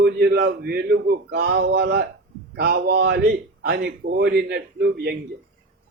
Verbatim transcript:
రోజుల వెలుగు కావాల కావాలి అని కోరినట్లు వ్యంగ్యం.